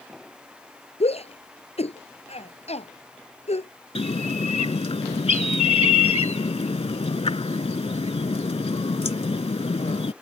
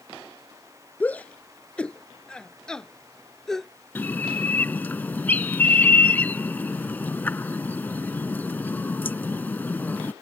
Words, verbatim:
(no speech)